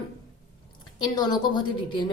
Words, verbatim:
इन दोनों को बहुत ही डिटेल में